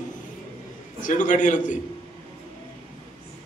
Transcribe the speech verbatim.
చెడు గడియలు వస్తాయి.